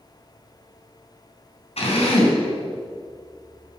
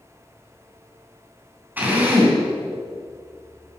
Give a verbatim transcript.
(no speech)